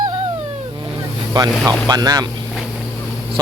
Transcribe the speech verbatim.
ก่อนเขาปั่นน้ำ